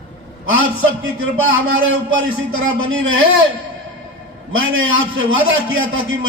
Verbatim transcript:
आप सबकी कृपा हमारे ऊपर इसी तरह बनी रहे। मैंने आपसे वादा किया था कि